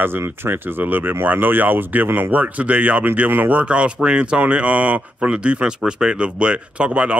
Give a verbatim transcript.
in the trenches a little bit more. I know y'all was giving them work today. Y'all been giving them work all spring, Tony, uh, from the defense perspective, but talk about the